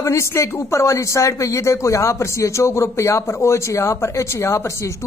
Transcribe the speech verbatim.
अब इसलिए ऊपर वाली साइड पे ये देखो, यहाँ पर सी एच ओ ग्रुप पे, यहाँ पर ओ एच, यहाँ पर एच, यहाँ पर सी एच टू